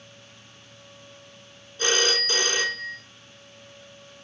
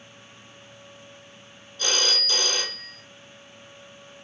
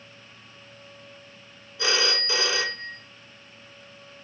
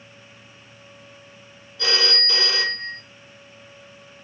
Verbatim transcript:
(no speech)